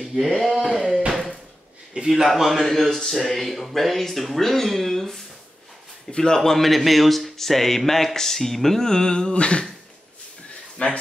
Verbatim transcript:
Yeah. If you like one minute meals, say raise the roof. If you like one minute meals, say Maxi Moo.